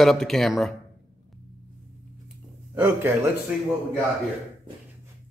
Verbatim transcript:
Set up the camera. Okay, let's see what we got here.